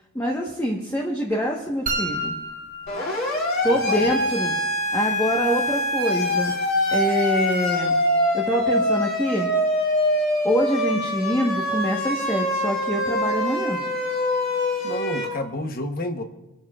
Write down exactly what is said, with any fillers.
Mas assim, sendo de graça, meu filho, tô dentro. Agora, outra coisa, é... eu tava pensando aqui, hoje a gente indo, começa às sete, só que eu trabalho amanhã. Não, acabou o jogo, vem embora.